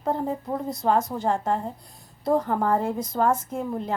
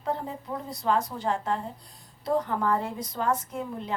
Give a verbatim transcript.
पर हमें पूर्ण विश्वास हो जाता है तो हमारे विश्वास के मूल्य